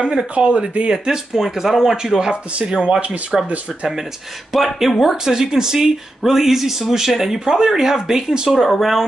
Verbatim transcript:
I'm going to call it a day at this point because I don't want you to have to sit here and watch me scrub this for ten minutes. But it works, as you can see. Really easy solution, and you probably already have baking soda around.